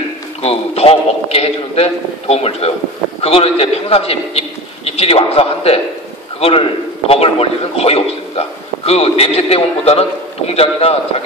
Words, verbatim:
그 더 먹게 해주는데 도움을 줘요. 그거를 이제 평상시 입, 입질이 왕성한데 그거를 먹을 볼 일은 거의 없습니다. 그 냄새 때문보다는 동작이나 자기